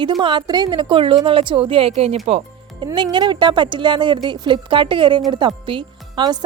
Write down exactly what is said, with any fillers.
ഇത് മാത്രമേ നിനക്കുള്ളൂ എന്നുള്ള ചോദ്യം ആയി കഴിഞ്ഞപ്പോൾ ഇന്നിങ്ങനെ വിട്ടാൽ പറ്റില്ല എന്ന് കരുതി ഫ്ലിപ്കാർട്ട് കയറി അങ്ങോട്ട് തപ്പി അവസ്ഥ